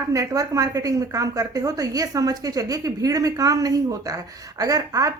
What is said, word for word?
आप network marketing में काम करते हो तो ये समझ के चलिए कि भीड़ में काम नहीं होता है। अगर आप